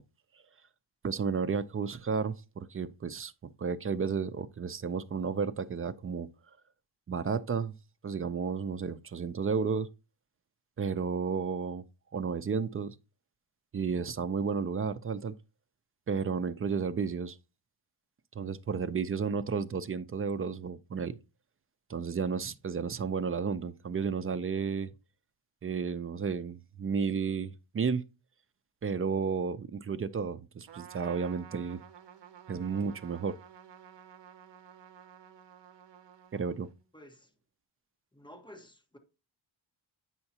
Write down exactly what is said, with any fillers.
Pues también habría que buscar, porque pues puede que hay veces o que estemos con una oferta que sea como barata, pues digamos, no sé, ochocientos euros, pero, o novecientos, y está muy bueno el lugar, tal, tal, pero no incluye servicios. Entonces por servicios son otros doscientos euros o con él. Entonces ya no es, pues ya no es tan bueno el asunto. En cambio, si nos sale, eh, no sé, mil, mil, pero incluye todo. Entonces, pues ya obviamente es mucho mejor, creo yo. Pues, no, pues,